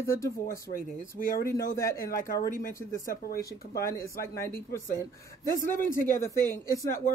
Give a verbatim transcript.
the divorce rate is. We already know that, and like I already mentioned, the separation combined is like ninety percent. This living together thing, it's not working.